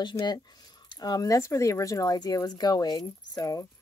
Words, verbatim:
Um, that's where the original idea was going, so